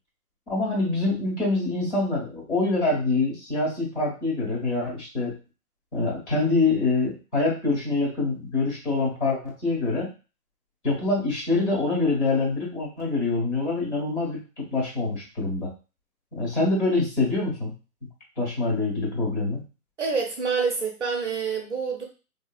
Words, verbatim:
Ama, hani, bizim ülkemizde insanlar oy verdiği siyasi partiye göre veya, işte, eee, kendi, eee, hayat görüşüne yakın görüşte olan partiye göre yapılan işleri de ona göre değerlendirip ona göre yorumluyorlar ve inanılmaz bir kutuplaşma olmuş durumda. Eee, sen de böyle hissediyor musun bu kutuplaşmayla ilgili problemi? Evet, maalesef ben, eee, bu du